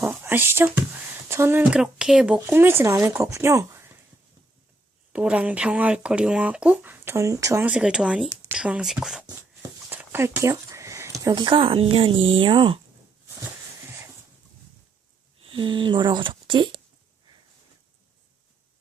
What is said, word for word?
어, 아시죠? 저는 그렇게 뭐 꾸미진 않을 거군요. 노랑 병아리 걸 이용하고 전 주황색을 좋아하니 주황색으로 하도록 할게요. 여기가 앞면이에요. 음, 뭐라고 적지?